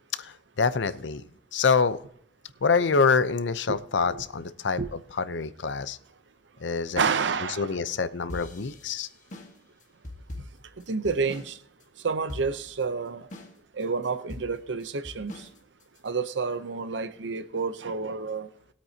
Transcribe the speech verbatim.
Definitely. So, what are your initial thoughts on the type of pottery class? Is it usually a set number of weeks? I think the range, some are just uh, a one off introductory sections, others are more likely a course over uh,